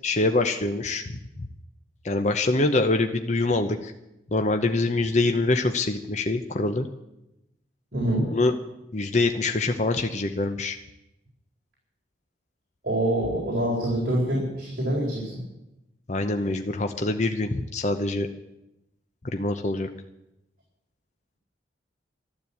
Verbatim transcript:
şeye başlıyormuş. Yani başlamıyor da öyle bir duyum aldık. Normalde bizim yüzde yirmi beş ofise gitme şeyi kuralı. Hı hı. Bunu yüzde yetmiş beşe falan çekeceklermiş. O o zaman haftada dört gün iş gidemeyeceksin. Aynen mecbur. Haftada bir gün sadece remote olacak.